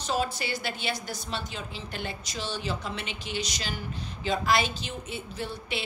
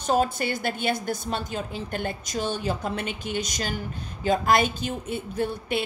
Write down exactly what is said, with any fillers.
Sword says that yes, this month your intellectual, your communication, your I Q, it will take